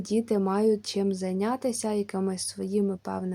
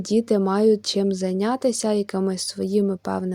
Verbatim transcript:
Діти мають чим зайнятися, якимись своїми певними